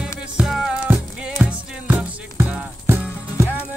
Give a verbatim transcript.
(no speech)